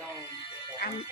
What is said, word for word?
Ang